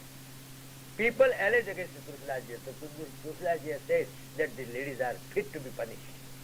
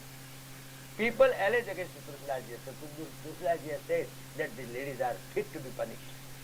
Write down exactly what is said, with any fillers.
People alleged against Tushla ji, so Tushla ji has said that the ladies are fit to be punished.